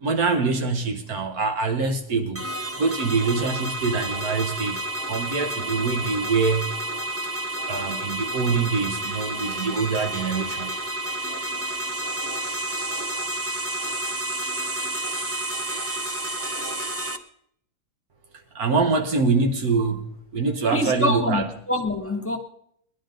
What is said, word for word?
Modern relationships now are, are less stable, both in the relationship stage and the marriage stage, compared to the way they were um, in the olden days, you know, with the older generation. And one more thing we need to we need to Please actually go look on. at Go on. Go.